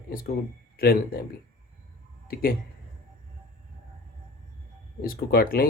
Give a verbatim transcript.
इसको रहने दें अभी, ठीक है। इसको काट लें,